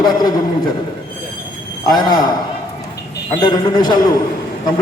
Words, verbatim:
జన్మించారు ఆయన. అంటే రెండు నిమిషాలు